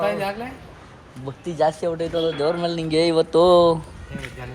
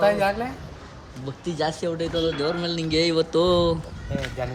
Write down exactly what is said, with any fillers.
ಭಕ್ತಿ ಜಾಸ್ತಿ ಆಗ್ಬಿಟ್ಟೈತಲ್ಲ ದೇವ್ರ ಮೇಲೆ ನಿಂಗೆ ಇವತ್ತು.